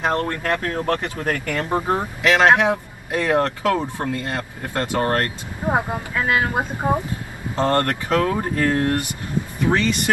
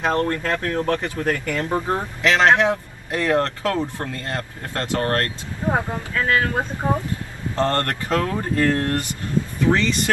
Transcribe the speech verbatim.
Halloween Happy Meal buckets with a hamburger, and I have a uh, code from the app, if that's all right. You're welcome. And then what's the code? Uh, the code is three six.